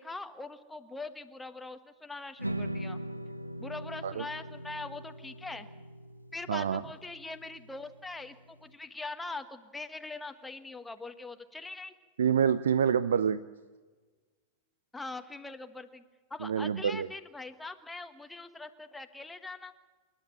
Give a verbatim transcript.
देखा और उसको बहुत ही बुरा बुरा उसने सुनाना शुरू कर दिया। बुरा बुरा अरे सुनाया सुनाया वो तो ठीक है, फिर बाद में हाँ। बोलती है ये मेरी दोस्त है, इसको कुछ भी किया ना तो देख लेना सही नहीं होगा, बोल के वो तो चली गई। Female female Gabbar Singh. हाँ, फीमेल गब्बर सिंह। अब फीमेल गब्बर अगले सिंह। दिन भाई साहब मैं मुझे उस रास्ते से अकेले जाना,